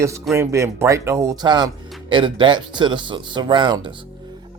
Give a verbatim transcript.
Your screen being bright the whole time, it adapts to the su- surroundings.